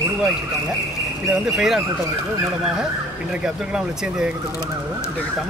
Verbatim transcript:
உருவாக்கிட்டாங்க. இதை வந்து ஃபெய்ரா கூட்டம் மூலமாக இன்றைக்கு அப்துல் கலாம் லட்சிய இந்தியா இயக்கத்தின் மூலமாகவும் இன்றைக்கு தமிழ்